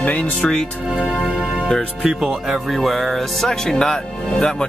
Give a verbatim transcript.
Main Street. There's people everywhere. It's actually not that much